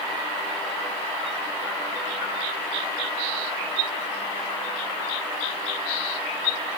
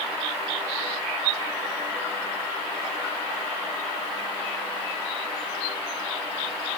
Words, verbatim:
(no speech)